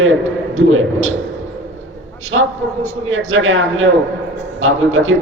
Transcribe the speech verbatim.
duet সব প্রকৌশলী এক জায়গায় আনলেও বাবুই পাখির